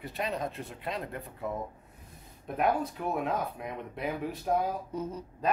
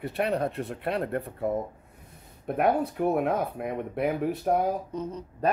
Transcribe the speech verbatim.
because China hutches are kind of difficult. But that one's cool enough, man, with the bamboo style. Mm-hmm. That